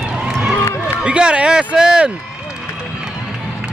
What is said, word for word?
You got it, Harrison!